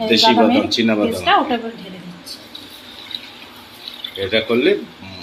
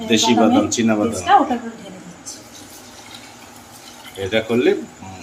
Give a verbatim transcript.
দেশি বাদাম, চীনা বাদাম, ওটা করে ঢেলে দিচ্ছি। এটা করলে